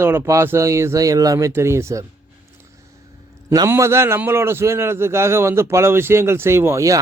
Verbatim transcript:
அதோட பாசம் ஈசம் எல்லாமே தெரியும் சார். நம்ம தான் நம்மளோட சுயநலத்துக்காக வந்து பல விஷயங்கள் செய்வோம். ஏன்